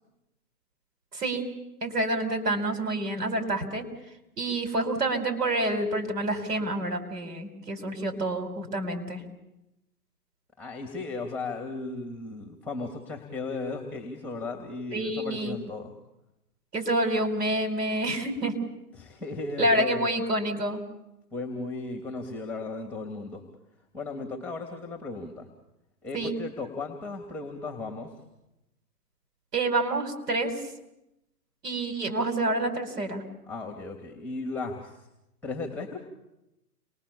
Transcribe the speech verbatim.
Sí, exactamente, Thanos, muy bien, acertaste. Y fue justamente por el, por el tema de las gemas, ¿verdad? Que, que surgió todo, justamente. Ah, y sí, o sea, el famoso chasqueo de dedos que hizo, ¿verdad? Y desaparecieron Sí, todos. que se volvió un meme. Sí, La verdad que muy fue, icónico. fue muy conocido, la verdad, en todo el mundo. Bueno, me toca ahora hacerte la pregunta. Eh, por Sí. cierto, ¿cuántas preguntas vamos? Eh, vamos tres y vamos a hacer ahora la tercera. Ah, ok, ok. ¿Y las tres de tres, creo?